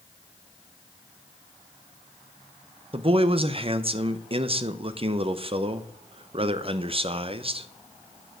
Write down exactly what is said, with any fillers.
The boy was a handsome, innocent-looking little fellow, rather undersized.